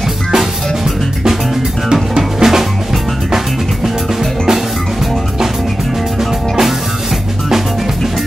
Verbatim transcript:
(no speech)